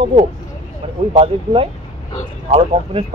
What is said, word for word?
মানে ওই বাজেটগুলাই ভালো কম্পোনেন্ট